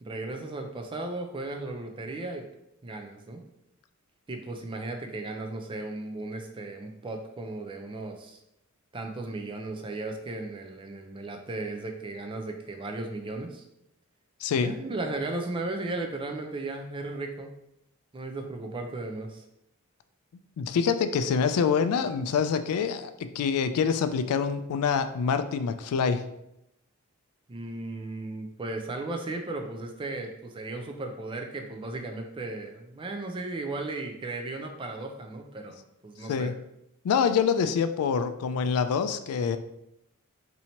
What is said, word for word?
Regresas al pasado, juegas la lotería y ganas, ¿no? Y pues imagínate que ganas, no sé, un, un, este, un pot como de unos tantos millones. O sea, ya ves que en el, en el Melate es de que ganas de que varios millones. Y ya, Sí. las ganas una vez y ya literalmente ya eres rico. No necesitas preocuparte de más. Fíjate que se me hace buena, ¿sabes a qué? Que quieres aplicar un- una Marty McFly. Mm, pues algo así, pero pues este pues sería un superpoder que pues básicamente, bueno, sí, igual y crearía una paradoja, ¿no? Pero pues no Sí. sé. No, yo lo decía por como en la dos que